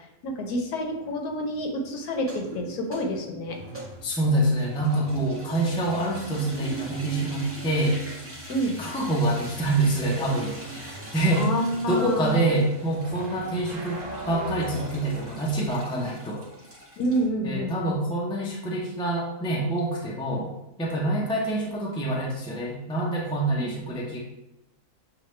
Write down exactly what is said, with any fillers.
なんか実際に行動に移されていてすごいですね。そうですね。なんかこう、会社をある日突然辞めてしまって、うん。覚悟ができたんですね、多分。で、あどこかあ。でもうこんな転職ばっかり続けてても埒が明かないと。うんうんうで、多ん。分こんなに職歴がね、多くても、やっぱり毎回転職の時言われるんですよね。なんでこんなに職歴